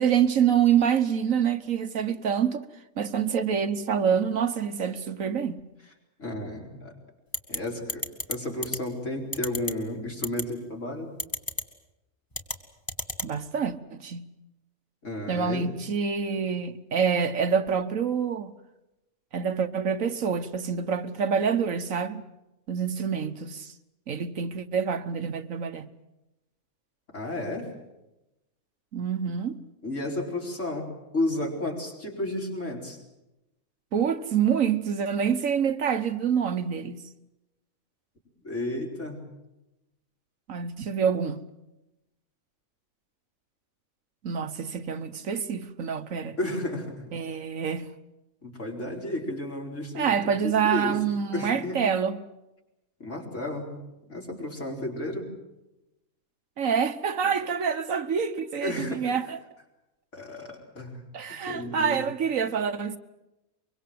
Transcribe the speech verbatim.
A gente não imagina, né, que recebe tanto, mas quando você vê eles falando, nossa, recebe super bem. É, essa, essa profissão tem que ter algum instrumento de trabalho? Bastante. É, Normalmente é, é da próprio, é da própria pessoa, tipo assim, do próprio trabalhador, sabe? Os instrumentos. Ele tem que levar quando ele vai trabalhar. ah, é? Uhum. E essa profissão usa quantos tipos de instrumentos? Putz, muitos, eu nem sei metade do nome deles. Eita, Olha, deixa eu ver algum. Nossa, esse aqui é muito específico. Não, pera. É... não pode dar dica de nome de Ah, instrumento em pode usar português. um martelo. Um martelo. Essa profissão é um pedreiro? É. Ai, tá vendo? Eu sabia que você ia adivinhar. Ah, eu Entendi. não queria falar, mas